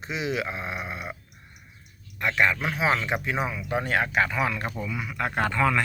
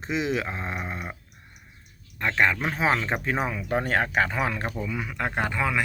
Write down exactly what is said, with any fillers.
คืออ่าอากาศมันร้อนครับพี่น้องตอนนี้อากาศร้อนครับผมอากาศร้อน